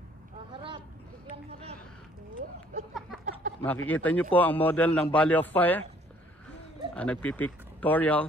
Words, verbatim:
Oh, harap. Biglang harap. Makikita nyo po ang model ng Valley of Fire. Uh, nagpipictorial.